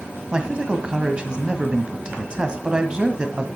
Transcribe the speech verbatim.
My physical courage has never been put to the test, but I observe that a